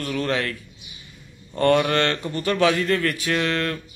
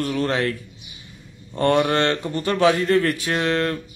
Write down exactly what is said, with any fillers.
ਜ਼ਰੂਰ ਆਏਗੀ। और कबूतरबाजी ਦੇ ਵਿੱਚ